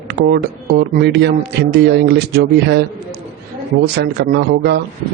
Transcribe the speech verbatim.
Code और medium Hindi या English जो भी है वो सेंड करना होगा।